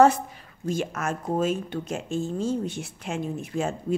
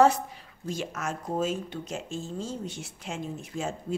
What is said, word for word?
First, we are going to get A M Y, which is ten units. We are we